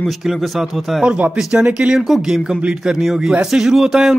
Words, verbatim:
मुश्किलों के साथ होता है और वापस जाने के लिए उनको गेम कंप्लीट करनी होगी। तो ऐसे शुरू होता है